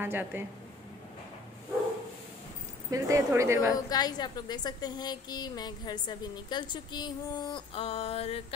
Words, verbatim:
आ जाते हैं। मिलते हैं थोड़ी देर बाद। तो गाइस आप लोग देख सकते हैं कि मैं घर से अभी निकल चुकी हूँ और